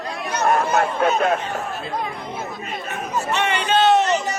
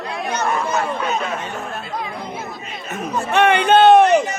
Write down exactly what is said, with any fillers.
I know!